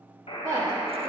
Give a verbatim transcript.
But